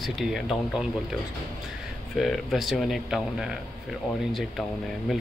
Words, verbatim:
City है, downtown बोलते हैं उसको। फिर वेस्ट हेवन एक टाउन है, फिर ऑरेंज एक टाउन है, मिल